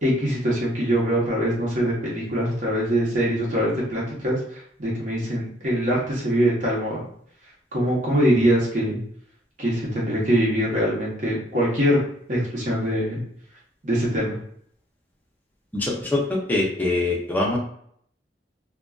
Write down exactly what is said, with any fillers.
X situación que yo veo a través, no sé, de películas, a través de series, a través de pláticas, de que me dicen, el arte se vive de tal modo. ¿Cómo, cómo dirías que, que se tendría que vivir realmente cualquier expresión de, de ese tema? Yo, yo creo que, que- que va más